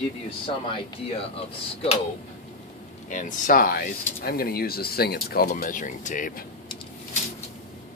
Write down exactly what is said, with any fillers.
Give you some idea of scope and size, I'm going to use this thing. It's called a measuring tape.